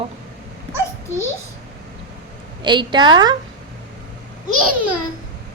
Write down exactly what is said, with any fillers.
এইটা